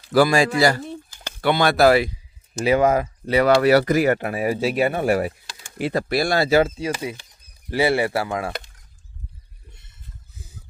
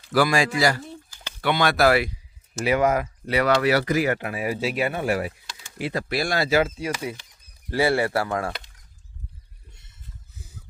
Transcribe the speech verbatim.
ગમે એટલા કમાતા હોય લેવા લેવા આવી અઘરી અટાણે એ જગ્યા ન લેવાય. એ તો પેલા જડતી હતી લે લેતા માણા.